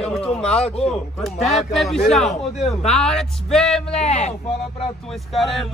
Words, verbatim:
Muito mal, tio. Muito mal, até, bichão. Da hora de te ver, moleque. Não, fala pra tu, esse cara é